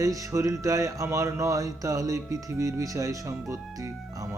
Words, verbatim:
এই শরীরটাই আমার নয়, তাহলে পৃথিবীর বিষয় সম্পত্তি আমার।